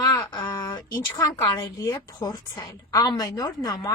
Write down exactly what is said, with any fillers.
ինչքան կարելի է փորձել ամեն օր նամակ